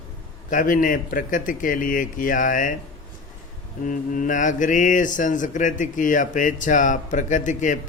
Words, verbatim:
कवि ने प्रकृति के लिए किया है। नागरीय संस्कृति की अपेक्षा प्रकृति के